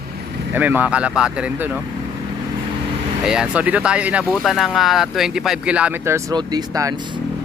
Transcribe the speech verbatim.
Eh, may mga kalapate rin to, no? Ayan, so dito tayo inabutan ng uh, twenty-five kilometers road distance.